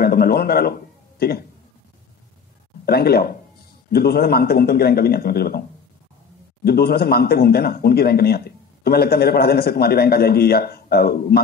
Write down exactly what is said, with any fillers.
तुमने लोन करा लो, ठीक है, रैंक ले आओ। जो दूसरों से मांगते घूमते उनकी रैंक कभी नहीं आती, मैं तुझे बताऊं। जो दूसरों से मांगते घूमते हैं ना, उनकी रैंक नहीं आती। तुम्हें लगता है मेरे पढ़ा देने से तुम्हारी रैंक आ जाएगी या